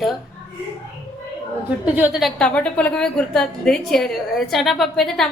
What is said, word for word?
జుట్టు జ్యోతులకు టమాటా పులకమే గుర్తొస్తుంది. చటాపప్పు అయితే